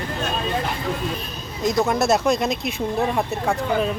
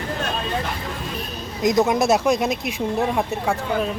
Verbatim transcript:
এই দোকানটা দেখো, এখানে কি সুন্দর হাতের কাজ করা।